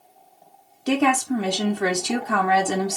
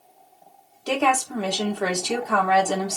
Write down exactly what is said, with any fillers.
Dick asked permission for his two comrades and himself